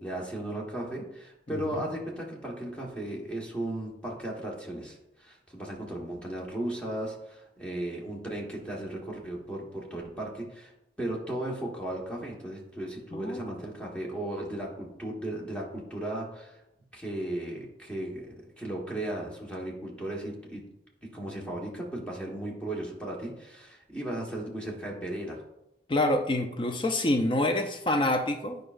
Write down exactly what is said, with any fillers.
le hace honor al café, pero Ujú. haz de cuenta que el Parque del Café es un parque de atracciones. Entonces vas a encontrar montañas rusas, eh, un tren que te hace el recorrido por, por todo el parque, pero todo enfocado al café. Entonces, tú- si tú eres amante del Oh, café o de la cultura, de, de la cultura que, que, que lo crea, sus agricultores y, y, y cómo se fabrica, pues va a ser muy provechoso para ti y vas a estar muy cerca de Pereira. claro, incluso si no eres fanático.